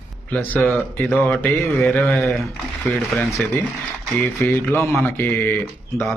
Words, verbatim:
Plus ఇదొకటి వేరే feed friends. ఇది ఈ ఫీడ్లో మనకి దాదాపు